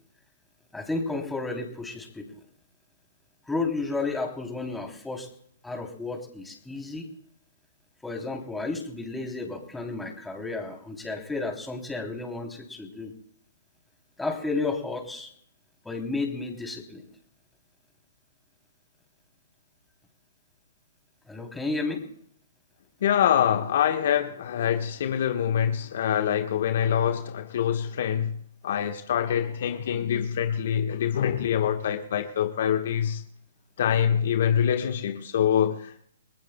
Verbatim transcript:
I think comfort really pushes people. Growth usually happens when you are forced out of what is easy. For example, I used to be lazy about planning my career until I failed at something I really wanted to do. That failure hurts, but it made me disciplined. Hello, can you hear me? Yeah, I have had similar moments. Uh, like when I lost a close friend, I started thinking differently, differently about life, like uh, priorities, time, even relationships. So